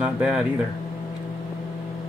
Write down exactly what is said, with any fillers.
Not bad either.